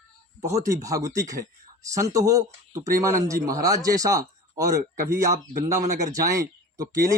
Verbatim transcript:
बहुत ही भागवतिक है। संत हो तो प्रेमानंद जी महाराज जैसा, और कभी आप वृंदावन अगर जाएं तो केले